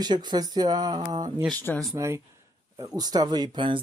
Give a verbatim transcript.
się kwestia nieszczęsnej ustawy I P